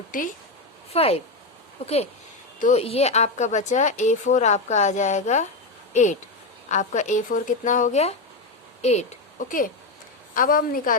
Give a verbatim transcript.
Forty five. Okay, तो ये आपका बचा ए फोर आपका आ जाएगा एट। आपका ए फोर कितना हो गया? एट। ओके, अब हम निकाल